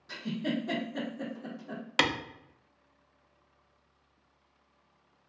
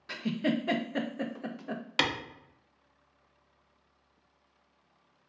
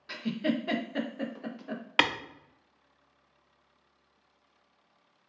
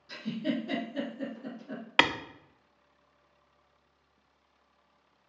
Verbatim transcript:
(no speech)